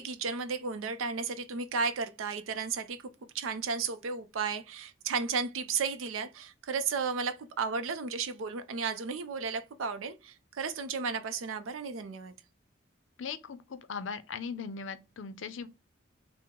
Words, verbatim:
किचनमध्ये गोंधळ टाळण्यासाठी तुम्ही काय करता, इतरांसाठी खूप खूप छान छान सोपे उपाय, छान छान टिप्सही दिल्यात. खरंच अ, मला खूप आवडलं तुमच्याशी बोलून आणि अजूनही बोलायला खूप आवडेल. खरंच तुमचे मनापासून आभार आणि धन्यवाद. आपलेही खूप खूप आभार आणि धन्यवाद. तुमच्याशी